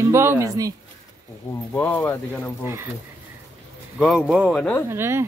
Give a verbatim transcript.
Bau misni. Bau, di kanang pungki. Go, bau, ano?